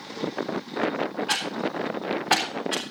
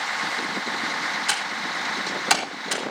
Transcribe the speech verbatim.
(no speech)